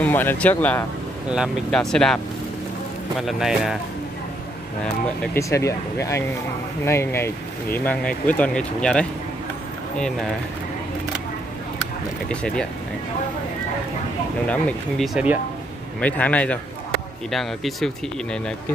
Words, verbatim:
Mọi lần trước là là mình đạp xe đạp, mà lần này là, là mượn được cái xe điện của cái anh. Hôm nay ngày nghỉ mà ngày cuối tuần, ngày chủ nhật đấy, nên là mượn được cái xe điện đấy. Lâu lắm mình không đi xe điện, mấy tháng nay rồi thì đang ở cái siêu thị này là cái